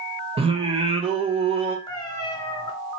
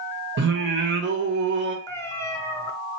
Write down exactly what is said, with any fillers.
No.